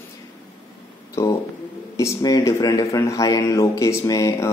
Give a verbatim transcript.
तो इसमें different different high and low के इसमें